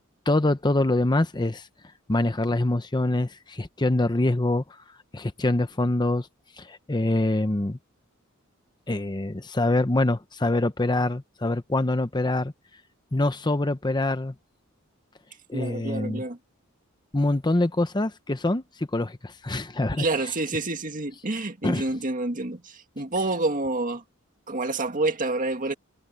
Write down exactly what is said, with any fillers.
Todo, todo lo demás es manejar las emociones, gestión de riesgo, gestión de fondos, em, eh, saber, bueno, saber operar, saber cuándo no operar, no sobreoperar, Claro, claro, em, claro. un montón de cosas que son psicológicas, la verdad. Claro, sí, sí, sí, sí, sí. Entiendo, entiendo, entiendo. Un poco como, como las apuestas, ¿verdad?